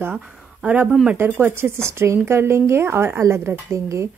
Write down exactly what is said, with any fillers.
का। और अब हम मटर को अच्छे से स्ट्रेन कर लेंगे और अलग रख देंगे।